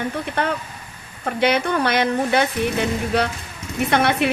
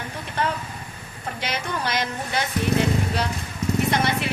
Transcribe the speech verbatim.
Tentu kita kerjanya tuh lumayan mudah sih, dan juga bisa ngasilin